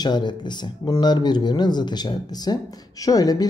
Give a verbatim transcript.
işaretlisi. Bunlar birbirinin zıt işaretlisi. Şöyle bir